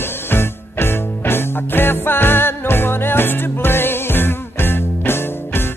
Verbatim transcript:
I can't find no one else to blame.